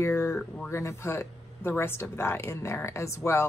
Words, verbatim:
Here we're going to put the rest of that in there as well.